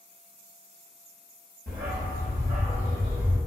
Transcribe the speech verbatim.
(no speech)